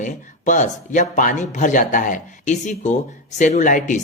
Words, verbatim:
में पस या पानी भर जाता है। इसी को सेलुलाइटिस